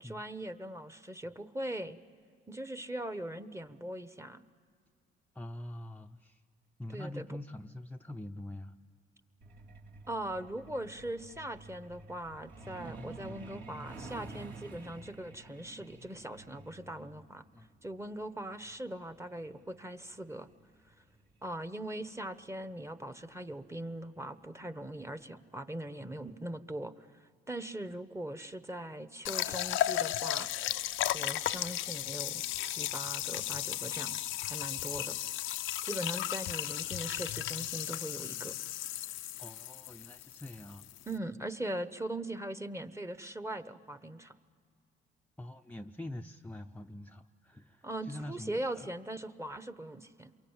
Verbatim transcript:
专业跟老师学不会，你就是需要有人点拨一下。啊，你们那边对对对，不，工厂是不是特别多呀？啊，如果是夏天的话，在我在温哥华，夏天基本上这个城市里，这个小城啊，不是大温哥华，就温哥华市的话，大概也会开四个。啊，因为夏天你要保持它有冰的话不太容易，而且滑冰的人也没有那么多。但是如果是在秋冬季的话，我相信也有七八个、八九个这样，还蛮多的。基本上在你临近的社区中心都会有一个。哦，原来是这样。嗯，而且秋冬季还有一些免费的室外的滑冰场。哦，免费的室外滑冰场，嗯，就是那种，租鞋要钱，但是滑是不用钱。